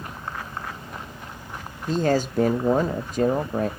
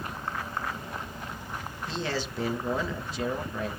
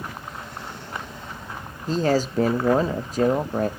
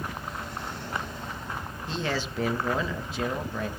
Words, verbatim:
He has been one of General Grant